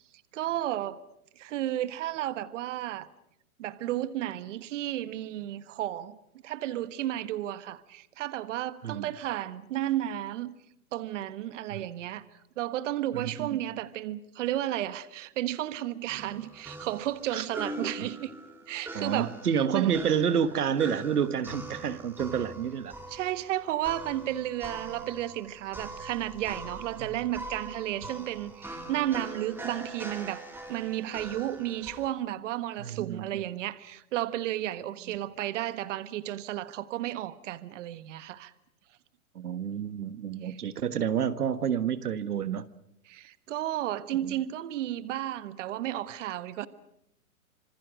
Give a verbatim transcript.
ก็คือถ้าเราแบบว่าแบบรูทไหนที่มีของถ้าเป็นรูทที่มายดูอะค่ะถ้าแบบว่าต้องไปอืมผ่านหน้าน้ำตรงนั้นอะไรอืมอย่างเงี้ยเราก็ต้องดูว่าช่วงอืมอืมเนี้ยแบบเป็นเขาเรียกว่าอะไรอะเป็นช่วงทำการของพวกโจรสลัดไหม อ๋ อคือแบบจริงเหรอเขามัน มีเป็นฤดูกาลด้วยเหรอฤดูการทำการของโจรสลัดนี้ด้วยเหรอใช่ใช่เพราะว่ามันเป็นเรือเราเป็นเรือสินค้าแบบขนาดใหญ่เนาะเราจะแล่นแบบกลางทะเลซึ่งเป็นหน้าน้ำลึกบางทีมันแบบมันมีพายุมีช่วงแบบว่ามรอืสุมอะไรอย่างมเงี้ยเราเป็นเรือใหญ่โอเคเราไปได้แต่บางทีโจรสลัดเขาก็ไม่ออกกันอะไรอย่างเงี้ยค่ะอ๋ออืมโอเคก็แสดงว่าก็ก็ยังไม่เคยโดนเนาะก็จอืมริงๆก็มีบ้างแต่ว่าไม่ออกข่าวดีกว่า